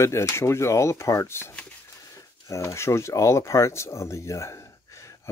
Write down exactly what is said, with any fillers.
It shows you all the parts. Uh, shows you all the parts on the uh,